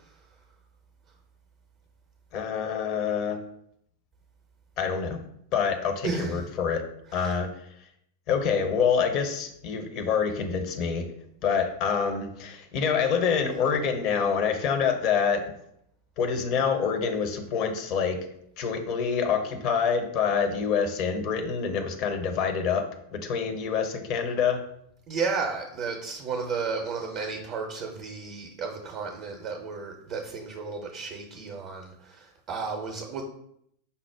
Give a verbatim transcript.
Uh, I don't know, but I'll take your word for it. Uh, okay, well, I guess you've you've already convinced me. But um, you know, I live in Oregon now, and I found out that what is now Oregon was once like jointly occupied by the U S and Britain, and it was kind of divided up between the U S and Canada. Yeah, that's one of the one of the many parts of the of the continent that were that things were a little bit shaky on. Uh, was was